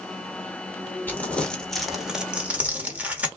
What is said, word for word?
(no speech)